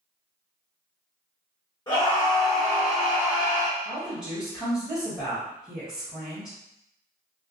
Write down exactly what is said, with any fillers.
"How the deuce comes this about?" he exclaimed.